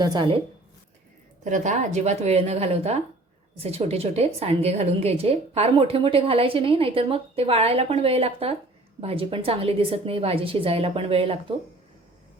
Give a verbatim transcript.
चालेल. तर आता अजिबात वेळ न घालवता असे छोटे छोटे सांडगे घालून घ्यायचे. फार मोठे मोठे घालायचे नाही, नाहीतर मग ते वाळायला पण वेळ लागतात, भाजी पण चांगली दिसत नाही, भाजी शिजायला पण वेळ लागतो.